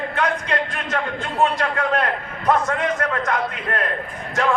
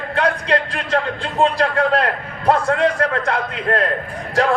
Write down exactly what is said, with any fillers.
कर्ज के चूगुल चक्कर में फंसने से बचाती है। जब